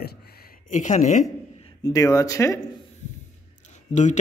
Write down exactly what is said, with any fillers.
এখানে দেওয়া আছে দুইটা